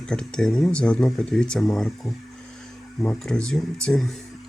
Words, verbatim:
картину, заодно подивіться марку макрозйомці.